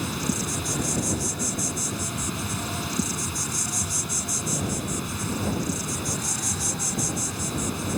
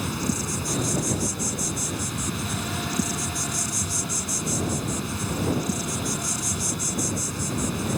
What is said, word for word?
(no speech)